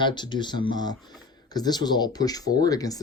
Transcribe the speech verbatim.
had to do some, because uh, this was all pushed forward against the